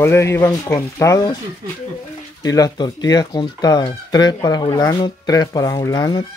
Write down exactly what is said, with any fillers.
Los frijoles iban contados y las tortillas contadas. Tres para fulano, tres para fulano,